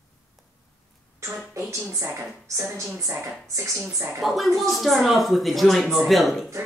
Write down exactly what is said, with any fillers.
eighteen second, seventeen second, sixteen second. But we will start off with the joint mobility.